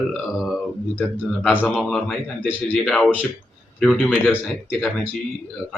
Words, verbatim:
म्हणजे त्यात राजीनामा होणार नाही आणि त्याचे जे काही आवश्यक प्रिव्हेंटिव्ह मेजर्स आहेत ते करण्याची